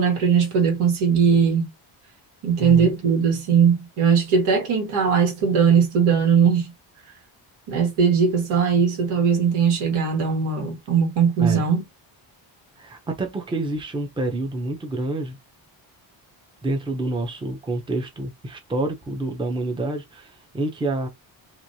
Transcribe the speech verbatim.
né, pra gente poder conseguir entender tudo, assim. Eu acho que até quem tá lá estudando, estudando, não, né, se dedica só a isso, talvez não tenha chegado a uma, a uma É. conclusão. Até porque existe um período muito grande dentro do nosso contexto histórico do, da humanidade em que a